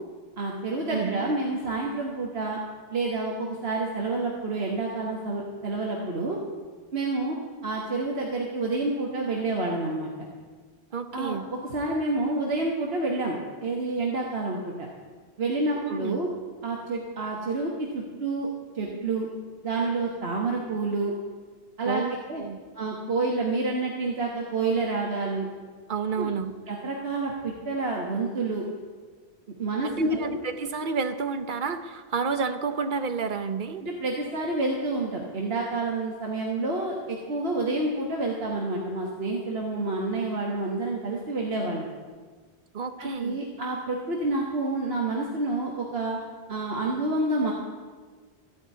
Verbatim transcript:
ఆ! చెరువు దగ్గర మేము సాయంత్రం పూట లేదా ఒక్కొక్కసారి సెలవులప్పుడు ఎండాకాలం సెవ సెలవులప్పుడు మేము ఆ చెరువు దగ్గరికి ఉదయం పూట వెళ్ళేవాళ్ళమనమాట. ఆ! ఓకే. ఒకసారి మేము ఉదయం పూట వెళ్ళాము. ఏది ఎండాకాలం పూట. వెళ్ళినప్పుడు హుహు. ఆ చెట్ ఆ చెరువుకి చుట్టూ చెట్లు, దానిలో తామర పూలు, అలాగే ఓకే. ఆహ్, కోయిల మీరన్నట్టు ఇందాక కోయిల రాగాలు, అవునవును. రకరకాల పిట్టల గొంతులు అంటే మనసుని మీరది ప్రతిసారి వెళ్తూ ఉంటారా? ఆ రోజు అనుకోకుండా వెళ్లారా అండి? అంటే ప్రతిసారి వెళ్తూ ఉంటాం. ఎండాకాలం సమయంలో ఎక్కువగా ఉదయం పూట వెళ్తామనమాట. మా స్నేహితులము, మా అన్నయ్య వాళ్ళు అందరం కలిసి వెళ్ళేవాళ్ళం. ఓకే. అది ఆ ప్రకృతి నాకు నా మనసును ఒక ఆహ్, అనుభవంగా మా